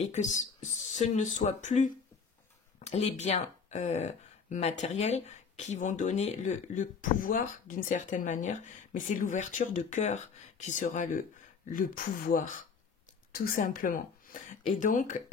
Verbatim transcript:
et que ce ne soit plus les biens euh, matériels qui vont donner le, le pouvoir d'une certaine manière, mais c'est l'ouverture de cœur qui sera le, le pouvoir, tout simplement. Et donc,